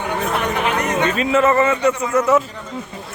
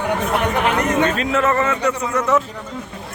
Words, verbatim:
বিভিন্ন রকমের দেখছো যে তোর